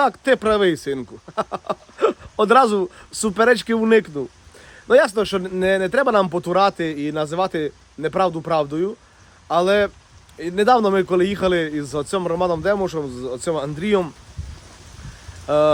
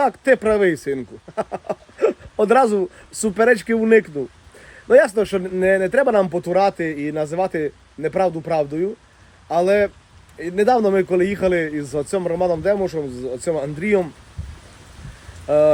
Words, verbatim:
Так, ти правий, синку. Одразу суперечки уникнув. Ну, ясно, що не, не треба нам потурати і називати неправду правдою, але недавно ми, коли їхали із отцем Романом Демушем, з отцем Андрієм,